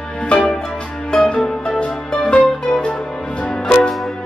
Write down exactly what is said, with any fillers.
(no speech)